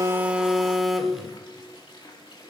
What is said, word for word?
(no speech)